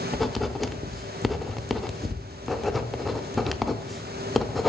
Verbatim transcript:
(no speech)